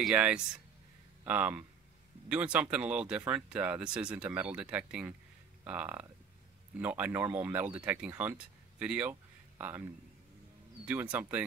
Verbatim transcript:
Hey guys, um, doing something a little different. Uh, this isn't a metal detecting, uh, no, a normal metal detecting hunt video. I'm doing something